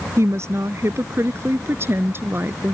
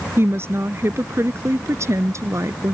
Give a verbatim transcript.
He must not hypocritically pretend to like what